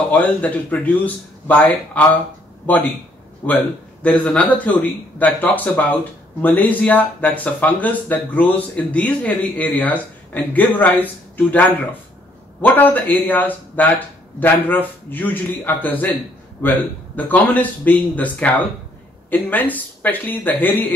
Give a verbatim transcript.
oil that is produced by our body. Well, there is another theory that talks about Malassezia, that's a fungus that grows in these hairy areas and give rise to dandruff. What are the areas that dandruff usually occurs in? Well, the commonest being the scalp. In men, especially the hairy